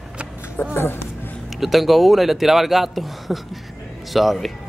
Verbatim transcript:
Yo tengo una y le tiraba al gato. Sorry.